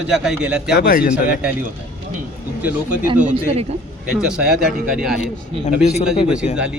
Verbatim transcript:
ज्या काही गेल्या त्या सगळ्या टॅली होत आहेत. तुमचे लोक तिथे होते, त्यांच्या सह्या त्या ठिकाणी आहेत. अभिषेकाची बशीद झाली.